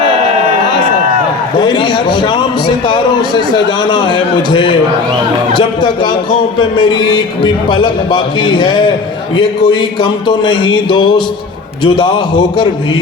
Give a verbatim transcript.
तेरी हर शाम सितारों से सजाना है मुझे, जब तक आंखों पे मेरी एक भी पलक बाकी है। ये कोई कम तो नहीं दोस्त, जुदा होकर भी